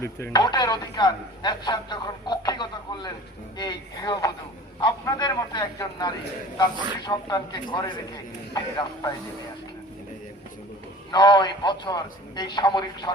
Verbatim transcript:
ভোটের অধিকার একসাথে যখন কক্ষিগত করলেন এই গৃহবধূ, আপনাদের মতো একজন নারী তার দুটি সন্তানকে ঘরে রেখে তিনি রাস্তায় নেমে আসলেন। নয় বছর এই সামরিক